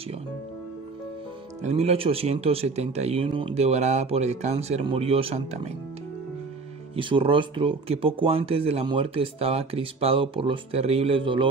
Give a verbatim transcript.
En mil ochocientos setenta y uno, devorada por el cáncer, murió santamente, y su rostro, que poco antes de la muerte estaba crispado por los terribles dolores,